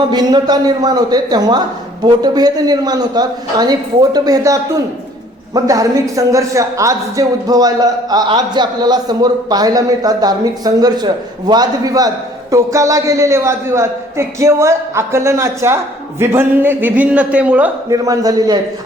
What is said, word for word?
भिन्नता निर्माण होते तेव्हा पोटभेद निर्माण होतात आणि पोटभेदातून मग धार्मिक संघर्ष आज जे उद्भवायला आज जे आपल्याला समोर पाहायला मिळतात, धार्मिक संघर्ष, वादविवाद, टोकाला गेलेले वादविवाद, ते केवळ आकलनाच्या विभिन्न विभिन्नतेमुळं निर्माण झालेले आहेत.